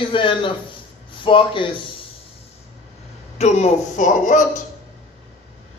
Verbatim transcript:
even focus to move forward